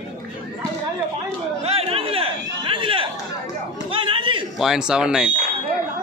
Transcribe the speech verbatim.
Point seven nine.